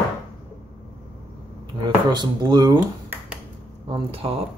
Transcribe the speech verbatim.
I'm going to throw some blue on top.